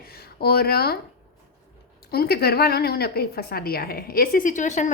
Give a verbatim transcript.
और उनके घर वालों ने उन्हें कहीं फंसा दिया है। ऐसी सिचुएशन में